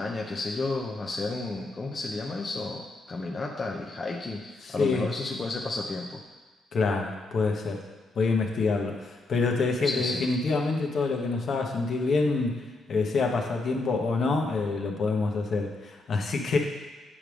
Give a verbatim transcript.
qué sé yo, hacer, ¿cómo que se llama eso? Caminata y hiking. Sí. A lo mejor eso sí puede ser pasatiempo. Claro, puede ser. Voy a investigarlo. Pero te decía sí, que sí. definitivamente todo lo que nos haga sentir bien, eh, sea pasatiempo o no, eh, lo podemos hacer. Así que